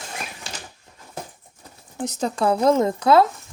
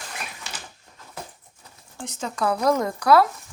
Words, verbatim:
Ось така велика.